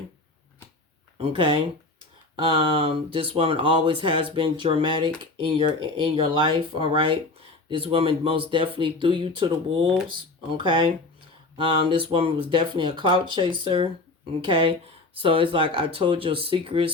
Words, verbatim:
Okay. Um, this woman always has been dramatic in your in your life, all right? This woman most definitely threw you to the wolves, okay? Um, this woman was definitely a clout chaser, okay? So it's like I told your secrets